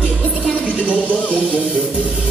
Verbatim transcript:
(no speech)